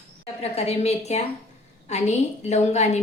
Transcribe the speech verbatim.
अशा प्रकारे मेथ्या आणि लवंग आणि